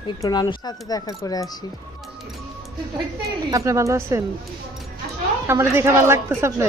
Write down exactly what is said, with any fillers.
একটু নানুর সাথে দেখা করে আসি। আপনি ভালো আছেন? আমার দেখা ভালো লাগতেছে। আপনি